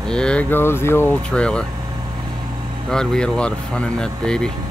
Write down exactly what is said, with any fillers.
There goes the old trailer. God, we had a lot of fun in that baby.